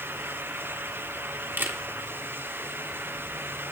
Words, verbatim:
(no speech)